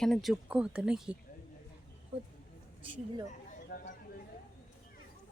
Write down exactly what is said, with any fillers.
এখানে যোগ্য হতো নাকি ছিল।